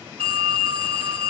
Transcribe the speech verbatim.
(no speech)